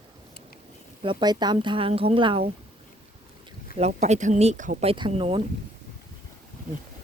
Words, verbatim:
เราไปตามทางของเราเราไปทางนี้เขาไปทางโน้น